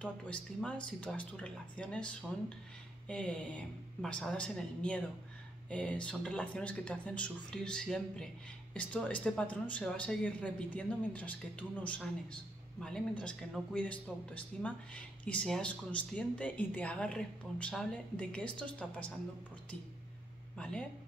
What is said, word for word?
tu autoestima si todas tus relaciones son eh, basadas en el miedo, eh, son relaciones que te hacen sufrir siempre. Esto, este patrón se va a seguir repitiendo mientras que tú no sanes, ¿vale? Mientras que no cuides tu autoestima y seas consciente y te hagas responsable de que esto está pasando por ti, ¿vale?